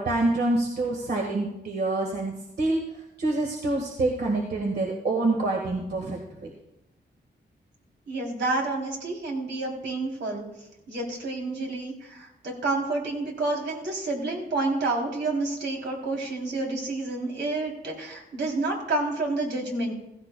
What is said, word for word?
tantrums to silent tears and still chooses to stay connected in their own quiet, imperfect way. Yes, that honesty can be a painful, yet strangely the comforting, because when the sibling point out your mistake or questions your decision, it does not come from the judgment.